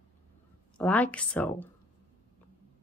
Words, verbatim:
like so.